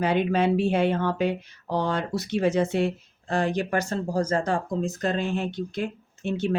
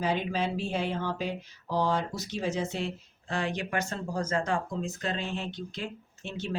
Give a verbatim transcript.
married man भी है यहाँ पे, और उसकी वजह से ये पर्सन बहुत ज़्यादा आपको मिस कर रहे हैं, क्योंकि इनकी